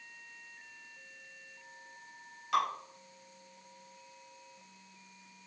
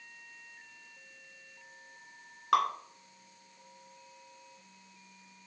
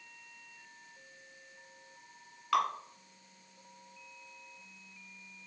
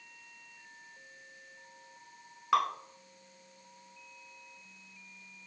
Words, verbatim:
(no speech)